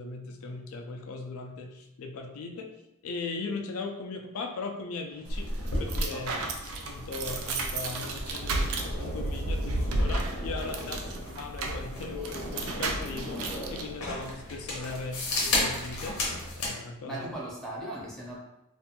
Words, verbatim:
ovviamente scannicchiare qualcosa durante le partite, e io lo cenavo con mio papà, però con i miei amici, perché appunto in famiglia addirittura io alla fine ah, e poi tenevo il e quindi andavamo spesso a vedere le partite. Ma tu allo stadio anche se no?